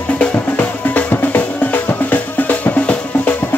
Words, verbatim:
(no speech)